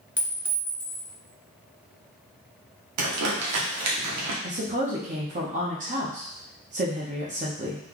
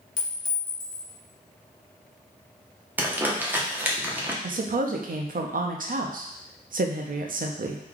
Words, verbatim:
I suppose it came from Onyx House, said Henriette simply.